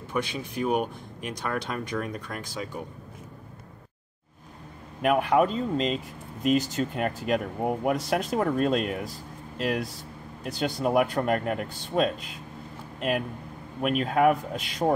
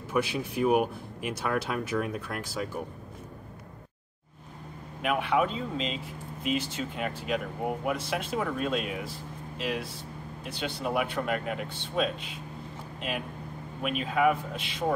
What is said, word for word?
pushing fuel the entire time during the crank cycle. Now, how do you make these two connect together? Well, what essentially what a relay is, is it's just an electromagnetic switch. And when you have a short,